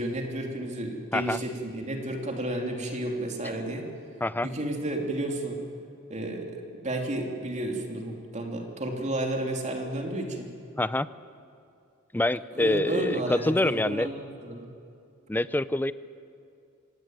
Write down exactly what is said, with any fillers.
network'ünüzü Hı hı. genişletin diye, network kadar önemli bir şey yok vesaire diye. Hı hı. Ülkemizde biliyorsun, eee, belki biliyorsundur hukuktan da torpil olayları vesaire döndüğü için Hı hı. Ben, Öyle böyle eee, var ya, katılıyorum network yani ne olaylarını network olayı